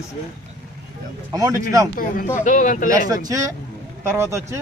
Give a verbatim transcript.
Amount ఇచ్చినాం. Next వచ్చి తర్వాత వచ్చి